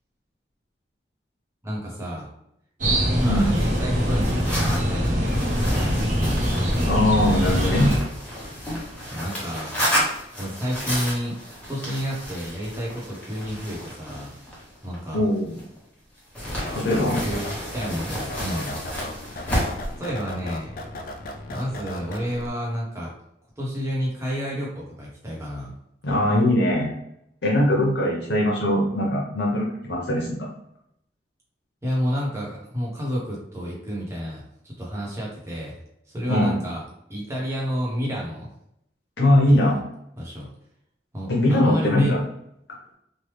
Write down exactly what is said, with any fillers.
なんかさ、今言いたいことについて話したいんだけど、ああ、なるほどね。なんか、最近、今年になってやりたいこと急に増えてさ、なんか、おお。例えば、例えばね、まず俺はなんか、今年中に海外旅行とか行きたいかな。ああ、いいね。え、なんかどっか行きたい場所、なんか、なんとなく決まってたりするんだ。いや、もうなんか、もう家族と行くみたいな、ちょっと話し合ってて、それはなんうん。か、イタリアのミラノっああ、いいていうな。場所。もうえ、ミラノっあんまり俺、てなんか、